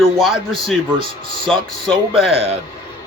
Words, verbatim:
Your wide receivers suck so bad